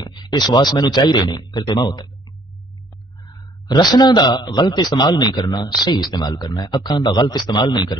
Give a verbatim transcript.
ਇਹ ਸਵਾਸ ਮੈਨੂੰ ਚਾਹੀਦੇ ਨੇ, ਫਿਰ ਤੇ ਮੌਤ ਹੈ। ਰਸਨਾ ਦਾ ਗਲਤ ਇਸਤੇਮਾਲ ਨਹੀਂ ਕਰਨਾ, ਸਹੀ ਇਸਤੇਮਾਲ करना है। अखां दा गलत इस्तेमाल नहीं करना।